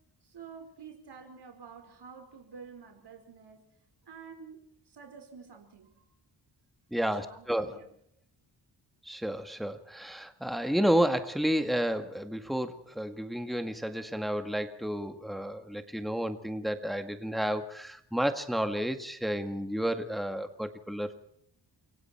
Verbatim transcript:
So please tell me about how to build my business and suggest me something. Yeah, sure. Sure, sure. Uh, you know, actually, uh, before uh, giving you any suggestion, I would like to uh, let you know one thing that I didn't have much knowledge in your uh, particular